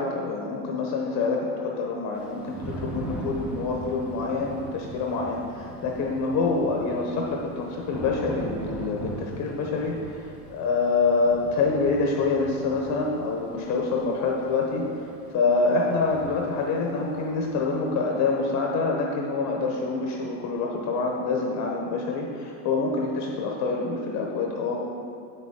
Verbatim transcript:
يعني ممكن مثلا زي علاج متوتر معين، ممكن تطلب منه كود ان هو في يوم معين تشكيله معينه، لكن ان هو ينسق لك التنسيق البشري بالتفكير البشري بتهيألي بعيده شويه لسه مثلا، او مش هيوصل لمرحله دلوقتي. فاحنا دلوقتي حاليا احنا ممكن نستخدمه كأداة مساعدة، لكن هو ما يقدرش يقوم بالشغل كله لوحده طبعا، لازم العامل البشري. هو ممكن يكتشف الأخطاء اللي في الأكواد اه